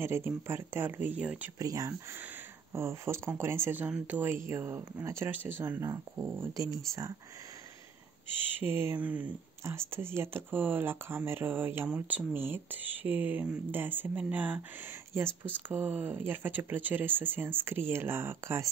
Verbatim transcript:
din partea lui Ciprian, fost concurent sezon doi, în același sezon cu Denisa. Și astăzi, iată că la cameră i-a mulțumit și, de asemenea, i-a spus că i-ar face plăcere să se înscrie la casting.